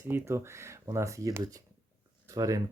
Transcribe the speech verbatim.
світу. У нас їдуть тваринки